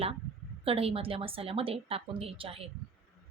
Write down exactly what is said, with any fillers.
कढईमधल्या मसाल्यामध्ये टाकून घ्यायचे आहेत.